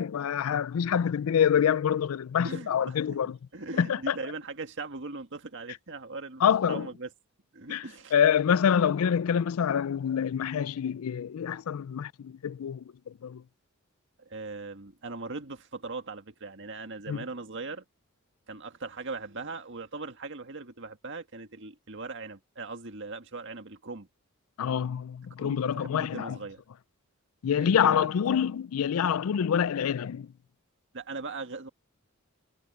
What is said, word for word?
ما فيش حد في الدنيا يقدر يعمل برضه غير المحشي بتاع والدته برضه. دي تقريبا حاجه الشعب كله متفق عليها، حوار المحشي بتاع اصلا امك بس. آه، مثلا لو جينا نتكلم مثلا على المحاشي، ايه إيه احسن محشي بتحبه وبتفضله؟ آم، انا مريت بفترات على فكره، يعني انا انا زمان مم. وانا صغير كان اكتر حاجه بحبها، ويعتبر الحاجه الوحيده اللي كنت بحبها كانت ال- الورق عنب، آه، قصدي ال- لا مش ورق عنب، الكرنب. اه الكرنب ده كنت رقم بحبه واحد جدا وانا عندي صغير. بصراحه. يليه كنت على بحبه. طول يليه على طول الورق العنب. لا انا بقى غ-